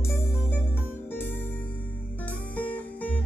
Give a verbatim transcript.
(no speech)